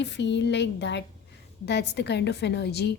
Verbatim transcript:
I feel like that that's the kind of energy